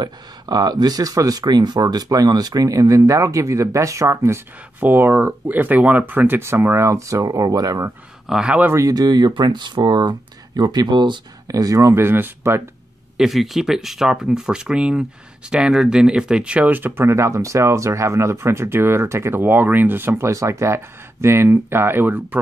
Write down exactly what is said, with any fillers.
Uh, this is for the screen, for displaying on the screen, and then that'll give you the best sharpness for if they want to print it somewhere else or, or whatever. Uh, however you do your prints for your peoples is your own business, but if you keep it sharpened for screen standard, then if they chose to print it out themselves or have another printer do it or take it to Walgreens or someplace like that, then uh, it would